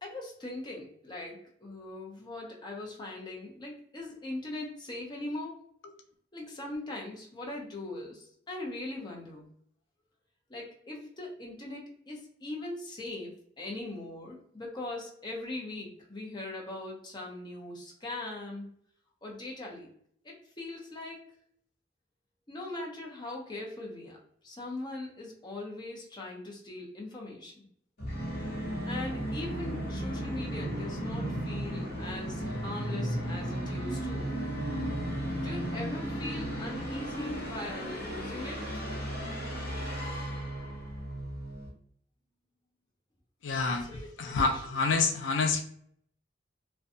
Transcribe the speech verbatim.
I was thinking, like, uh, what I was finding, like, is internet safe anymore? Like, sometimes what I do is, I really wonder, like, if the internet is even safe anymore, because every week we hear about some new scam or data leak. It feels like no matter how careful we are, someone is always trying to steal information. And even social media does not feel as harmless as it used to. Do you ever feel uneasy while using it? Yeah, ho- honest, honest,